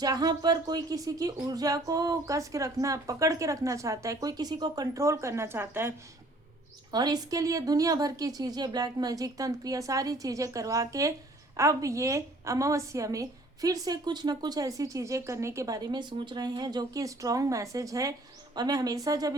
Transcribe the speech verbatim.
जहाँ पर कोई किसी की ऊर्जा को कस के रखना, पकड़ के रखना चाहता है, कोई किसी को कंट्रोल करना चाहता है, और इसके लिए दुनिया भर की चीज़ें, ब्लैक मैजिक, तंत्र क्रिया, सारी चीज़ें करवा के अब ये अमावस्या में फिर से कुछ न कुछ ऐसी चीज़ें करने के बारे में सोच रहे हैं जो कि स्ट्रॉन्ग मैसेज है। और मैं हमेशा जब